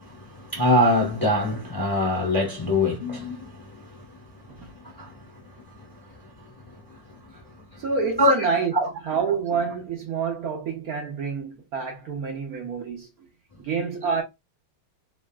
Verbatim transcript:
Uh, done. Uh, let's do it. So it's a nice how one small topic can bring back to many memories. Games are